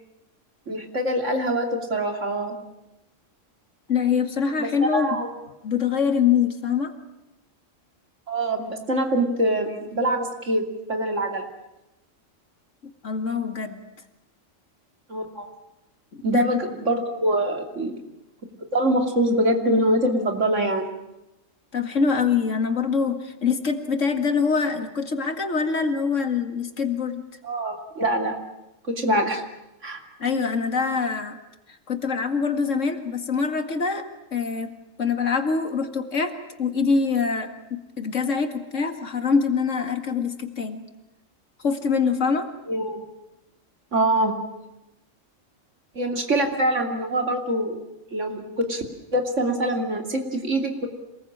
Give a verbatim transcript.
محتاجة لقالها وقت بصراحة. لا هي بصراحة بس حلوة انا وبتغير المود، فاهمة؟ اه بس انا كنت بلعب سكيت بدل العجلة. الله بجد. اه ده ده بج- برضو آه، كنت بطلع مخصوص بجد من هواياتي المفضلة يعني. طب حلو قوي. انا برضو السكيت بتاعك ده اللي هو الكوتش بعجل ولا اللي هو السكيت بورد؟ اه لا لا كنتش بعجل. ايوه انا ده كنت بلعبه برضو زمان، بس مره كده آه، كنا بلعبه رحت وقعت وايدي آه، اتجزعت وبتاع، فحرمت ان انا اركب السكيت تاني، خفت منه، فاهمه؟ اه هي مشكلة فعلا ان هو برضو لو كنتش لابسة مثلا سيفتي في ايدك